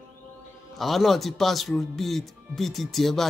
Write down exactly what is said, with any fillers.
àwa náà ti pass through bíi ti tiẹ̀ báyìí.